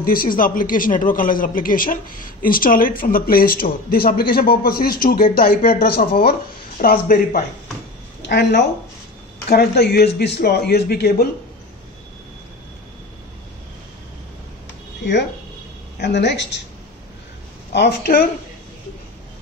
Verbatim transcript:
This is the application, network analyzer application. Install it from the Play Store. This application purpose is to get the I P address of our Raspberry Pi. And now connect the U S B slot, U S B cable here, and the next after